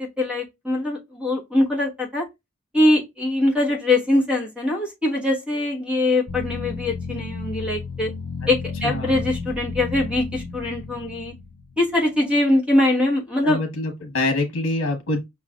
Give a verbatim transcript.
थे लाइक मतलब वो उनको लगता था कि इनका जो ड्रेसिंग सेंस है ना उसकी वज़ह से ये पढ़ने में भी अच्छी नहीं होंगी लाइक एक अच्छा, एवरेज स्टूडेंट या फिर वीक स्टूडेंट होंगी। ये सारी चीज़ें उनके माइंड में अच्छा मतलब मतलब डायरेक्टली आपको